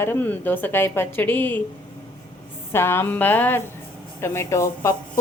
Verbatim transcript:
కారం, దోసకాయ పచ్చడి, సాంబార్, టొమాటో పప్పు.